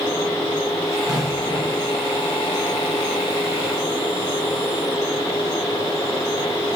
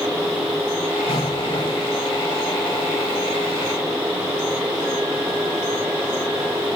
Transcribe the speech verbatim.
(no speech)